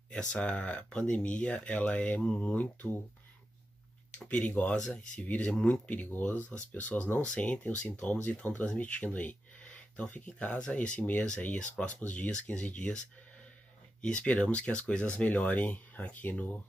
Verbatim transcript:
essa pandemia ela é muito perigosa, esse vírus é muito perigoso, as pessoas não sentem os sintomas e estão transmitindo aí. Então fique em casa esse mês aí, esses próximos dias, quinze dias, e esperamos que as coisas melhorem aqui no,